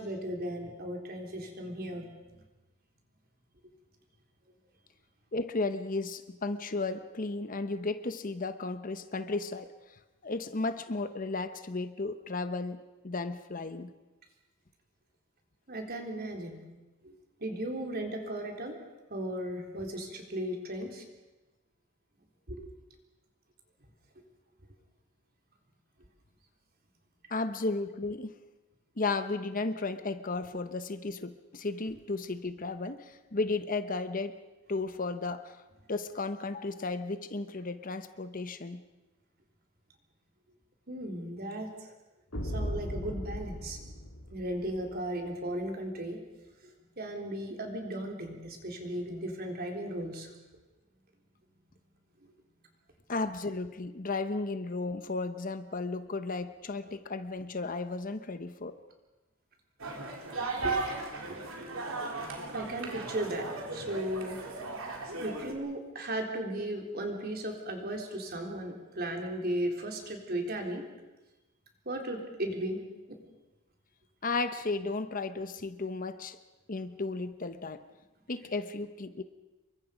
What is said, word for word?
better than our train system here. It really is punctual, clean, and you get to see the country's countryside. It's much more relaxed way to travel than flying. I can imagine. Did you rent a car at all? Or was it strictly trains? Absolutely. Yeah, we didn't rent a car for the city city to city travel. We did a guided tour for the Tuscan countryside, which included transportation. Hmm, that sounds like a good balance. Renting a car in a foreign country can be a bit daunting, especially with different driving rules. Absolutely. Driving in Rome, for example, looked like chaotic adventure I wasn't ready for. I can picture that. So, if you had to give one piece of advice to someone planning their first trip to Italy, what would it be? I'd say don't try to see too much in too little time. Pick a few key.